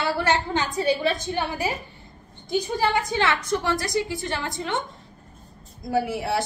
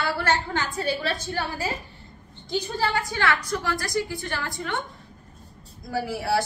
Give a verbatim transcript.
জামাগুলো এখন আছে, রেগুলার ছিল আমাদের কিছু জামা ছিল আটশো পঞ্চাশে, কিছু জামা ছিল মানে